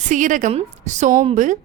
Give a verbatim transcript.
சீரகம், சோம்பு,